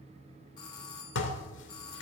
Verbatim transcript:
(no speech)